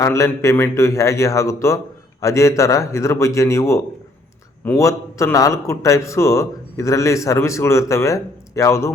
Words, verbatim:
Online payment ಹೇಗೆ ಆಗುತ್ತೋ ಅದೇ ಥರ ಇದ್ರ ಬಗ್ಗೆ ನೀವು ಮೂವತ್ತ್ನಾಲ್ಕು ಟೈಪ್ಸು ಇದರಲ್ಲಿ ಸರ್ವಿಸ್ಗಳು ಇರ್ತವೆ. ಯಾವುದು